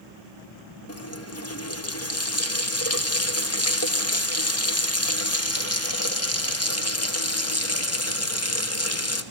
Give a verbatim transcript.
(no speech)